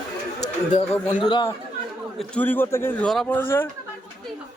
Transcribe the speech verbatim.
দেখো বন্ধুরা, চুরি করতে গিয়ে ধরা পড়েছে।